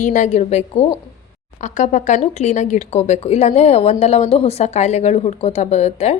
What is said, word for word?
ಕ್ಲೀನಾಗಿರಬೇಕು, ಅಕ್ಕಪಕ್ಕನೂ ಕ್ಲೀನಾಗಿ ಇಟ್ಕೋಬೇಕು. ಇಲ್ಲಾಂದರೆ ಒಂದಲ್ಲ ಒಂದು ಹೊಸ ಕಾಯಿಲೆಗಳು ಹುಡ್ಕೋತಾ ಬರುತ್ತೆ.